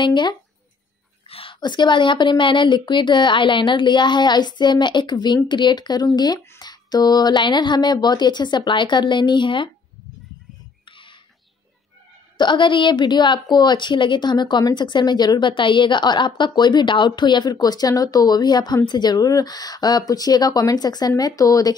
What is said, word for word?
लेंगे। उसके बाद यहाँ पर मैंने लिक्विड आईलाइनर लिया है और इससे मैं एक विंग क्रिएट करूँगी। तो लाइनर हमें बहुत ही अच्छे से अप्लाई कर लेनी है। तो अगर ये वीडियो आपको अच्छी लगी तो हमें कमेंट सेक्शन में ज़रूर बताइएगा, और आपका कोई भी डाउट हो या फिर क्वेश्चन हो तो वो भी आप हमसे ज़रूर पूछिएगा कमेंट सेक्शन में। तो देखिए